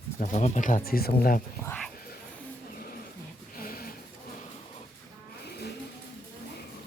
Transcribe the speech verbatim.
แล้วก็พระธาตุสีสองลัก